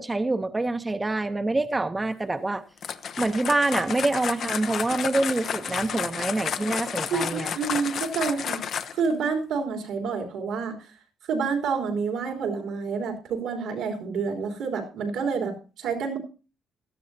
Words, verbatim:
ใช้อยู่มันก็ยังใช้ได้มันไม่ได้เก่ามากแต่แบบว่าเหมือนที่บ้านอ่ะไม่ได้เอามาทำเพราะว่าไม่ได้มีสูตรน้ำผลไม้ไหนที่น่าสนใจไงอืมเข้าใจค่ะ คือบ้านตองอะใช้บ่อยเพราะว่า คือบ้านตองอะมีไหว้ผลไม้แบบทุกวันพระใหญ่ของเดือนแล้วคือแบบมันก็เลยแบบใช้กัน